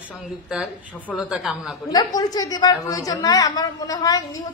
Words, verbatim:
সংযুক্তার সফলতা কামনা করি। পরিচয় দেবার প্রয়োজন নাই, আমার মনে হয়